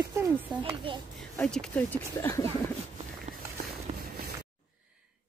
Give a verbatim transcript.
Acıktın mı sen? Evet. Acıktı acıktı.